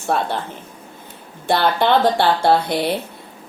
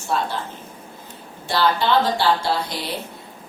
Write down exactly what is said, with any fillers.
सादा है। डाटा बताता है